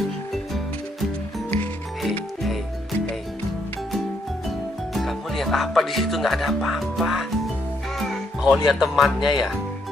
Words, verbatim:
Hei, hei, hei. Kamu lihat apa di situ? Nggak ada apa-apa. Oh, lihat temannya ya?